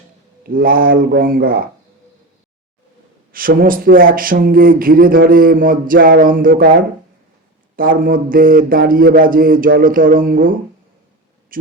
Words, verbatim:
লাল গঙ্গা। সমস্ত একসঙ্গে ঘিরে ধরে মজ্জার অন্ধকার, তার মধ্যে দাঁড়িয়ে বাজে জলতরঙ্গ।